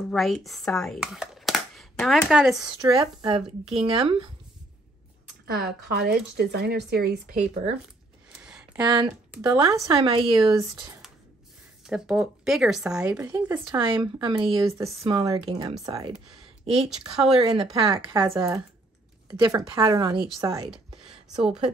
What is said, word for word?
right side. Now I've got a strip of gingham uh, Cottage Designer Series paper. And the last time I used the bigger side, but I think this time I'm going to use the smaller gingham side. Each color in the pack has a, a different pattern on each side. So we'll put